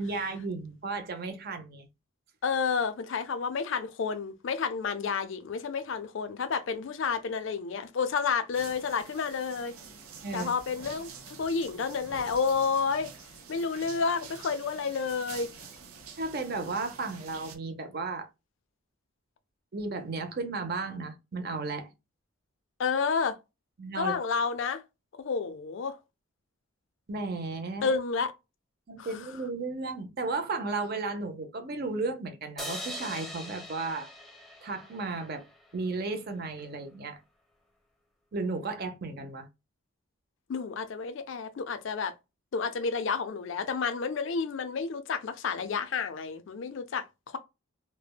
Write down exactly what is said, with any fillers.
ยาหญิงก็อาจจะไม่ทันไงเออคุณใช้คำว่าไม่ทันคนไม่ทันมารยาหญิงไม่ใช่ไม่ทันคนถ้าแบบเป็นผู้ชายเป็นอะไรอย่างเงี้ยโอ้ฉลาดเลยฉลาดขึ้นมาเลยแต่พอเป็นเรื่องผู้หญิงเท่านั้นแหละโอ้ยไม่รู้เรื่องไม่เคยรู้อะไรเลยถ้าเป็นแบบว่าฝั่งเรามีแบบว่ามีแบบเนี้ยขึ้นมาบ้างนะมันเอาแหละเออก็ฝั่งเรานะโอ้โหแหมตึงและมันเป็นไม่รู้เรื่องแต่ว่าฝั่งเราเวลาหนูก็ไม่รู้เรื่องเหมือนกันนะว่าผู้ชายเขาแบบว่าทักมาแบบมีเลสไนอะไรอย่างเงี้ยหรือหนูก็แอปเหมือนกันวะหนูอาจจะไม่ได้แอปหนูอาจจะแบบหนูอาจจะมีระยะของหนูแล้วแต่มันมันมันไม่มันไม่รู้จักรักษาระยะห่างไงมันไม่รู้จัก